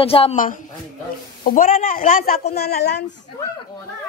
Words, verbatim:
Pajama. Ubora na, Lance. Ako na na, Lance.